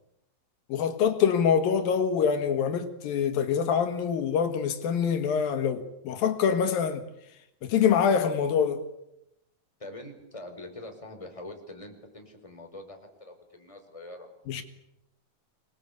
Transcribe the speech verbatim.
وخططت للموضوع ده ويعني وعملت تجهيزات عنه، وبرضه مستني ان هو يعني لو بفكر مثلا ما تيجي معايا في الموضوع ده. طب انت قبل كده يا صاحبي حاولت ان انت تمشي في الموضوع ده حتى لو بكمية صغيرة؟ مش